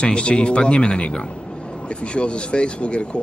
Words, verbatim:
Częściej wpadniemy na niego.